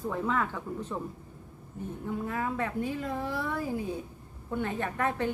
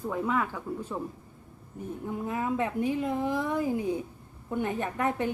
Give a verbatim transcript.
สวยมากค่ะคุณผู้ชมนี่งามๆแบบนี้เลยนี่คนไหนอยากได้ไป